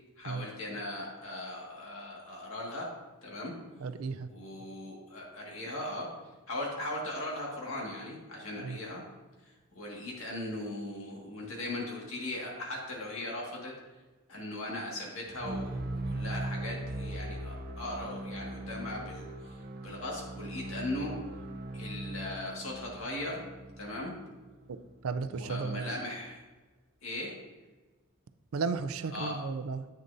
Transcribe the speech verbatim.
حاولت انا آه، آه، اقرا لها. تمام. ارقيها. وارقيها اه حاولت حاولت اقرا لها قرآن يعني عشان مم. ارقيها. ولقيت انه، وانت دايما انت قلت لي حتى لو هي رفضت انه انا اثبتها واقول لها الحاجات يعني اقرا يعني قدامها بال- بالغصب. ولقيت انه ال- صوتها اتغير. تمام. تعبيرات وشها برضه. وملامح. ايه. ملامح وشها كمان اه اتغيرت.